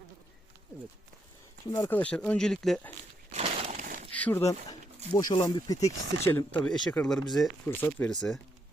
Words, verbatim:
Evet. Şimdi arkadaşlar öncelikle şuradan boş olan bir petek seçelim. Tabii eşek arıları bize fırsat verirse.